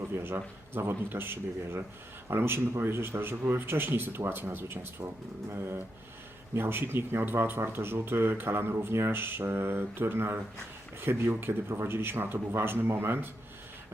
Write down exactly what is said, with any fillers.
wierzę, zawodnik też w siebie wierzy, ale musimy powiedzieć też, że były wcześniej sytuacje na zwycięstwo. Michał Sitnik miał dwa otwarte rzuty, Kalan również, Turner chybił, kiedy prowadziliśmy, a to był ważny moment.